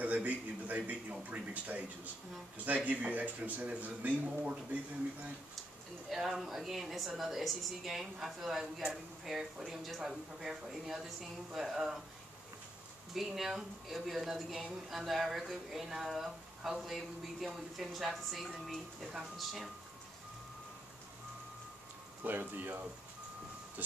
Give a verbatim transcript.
They beat you, but they beat you on pretty big stages. Mm-hmm. Does that give you extra incentive? Does it mean more to beat them, you think? Um, again, it's another S E C game. I feel like we got to be prepared for them just like we prepare for any other team. But um, beating them, it'll be another game under our record. And uh, hopefully if we beat them, we can finish out the season and be the conference champ. Blair, the... Uh